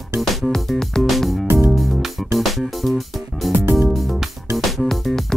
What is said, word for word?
(no speech)